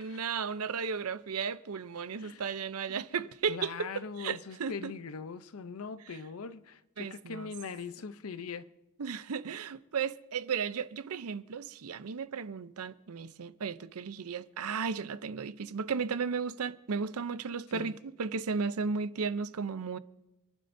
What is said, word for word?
Una, una radiografía de pulmón y eso está lleno allá de pelo. Claro, eso es peligroso, no, peor. Yo Pues creo que no mi nariz sé. sufriría. Pues, eh, bueno, yo, yo, por ejemplo, si a mí me preguntan y me dicen, oye, ¿tú qué elegirías? Ay, yo la tengo difícil, porque a mí también me gustan, me gustan mucho los Sí. perritos, porque se me hacen muy tiernos, como muy